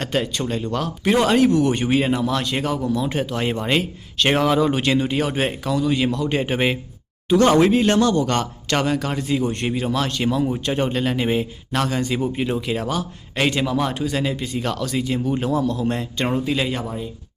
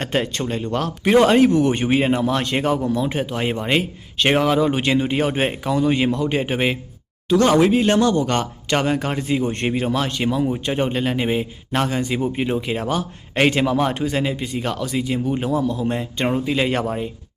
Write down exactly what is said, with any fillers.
အသက်ချုပ်လိုက်လို့ပါပြီးတော့အဲ့ဒီဘူးကိုယူပြီးတဲ့နောက်မှာရဲကားကိုမောင်းထွက်သွားရပါတယ်ရဲကားကတော့လူချင်းသူတယောက်အတွက်အကောင်းဆုံးရင်မဟုတ်တဲ့အတွက်ပဲသူကအဝေးပြေးလမ်းမပေါ်ကဂျာပန်ကားတစ်စီးကိုရွေးပြီးတော့မှရေမောင်းကိုကြောက်ကြောက်လက်လက်နဲ့ပဲနာခံစေဖို့ပြုလုပ်ခဲ့တာပါအဲ့ဒီထဲမှာမှအထူးဆန်းတဲ့ပစ္စည်းကအောက်ဆီဂျင်ဘူးလုံးဝမဟုတ်မှန်းကျွန်တော်တို့သိလိုက်ရပါတယ်